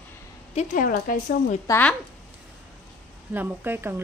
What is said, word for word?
Tiếp theo là cây số mười tám, là một cây cần